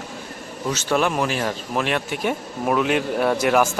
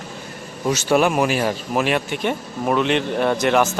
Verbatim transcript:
হুসতলা মনিহার, মনিহার থেকে মুরুলির যে রাস্তা